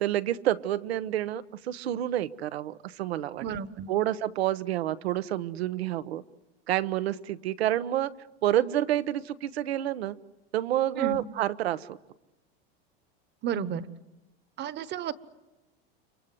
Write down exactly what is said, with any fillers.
तर लगेच तत्वज्ञान देणं असं सुरू नाही करावं, असं मला वाटतं. बरोबर. थोडासा पॉज घ्यावा, थोडं समजून घ्यावं. काय मनस्थिती कारण मग परत जर काहीतरी चुकीचं गेलं ना, तर मग अ, हं. फार त्रास होतो. बरोबर. अ, जसं होत